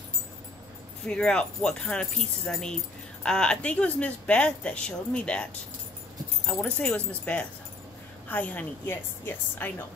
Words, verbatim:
figure out what kind of pieces I need. Uh, I think it was Miss Beth that showed me that. I want to say it was Miss Beth. Hi, honey. Yes, yes, I know.